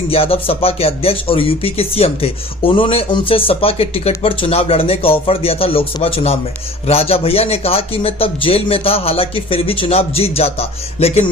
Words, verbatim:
यादव सपा के अध्यक्ष और यूपी के सीएम थे। उन्होंने उनसे सपा के टिकट पर चुनाव लड़ने का ऑफर दिया था लोकसभा चुनाव में। राजा भैया ने कहा कि मैं तब जेल में था, हालांकि फिर भी चुनाव जीत जाता, लेकिन